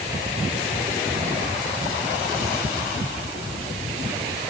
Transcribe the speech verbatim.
(no speech)